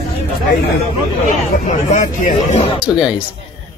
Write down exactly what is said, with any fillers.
So guys,